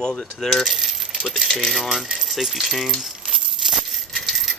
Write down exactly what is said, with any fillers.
Weld it to there, put the chain on, safety chain.